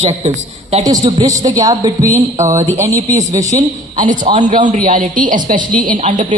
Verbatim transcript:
objectives. That is to bridge the gap between uh, the N E P's vision and its on-ground reality, especially in underprivileged